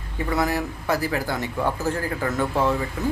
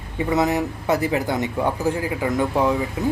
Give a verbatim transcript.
ఇప్పుడు మనం పది పెడతాం నీకు. అప్పుడు కొంచెం ఇక్కడ రెండు పావు పెట్టుకుని